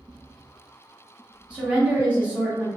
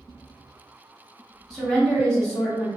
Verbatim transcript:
Surrender is a sort of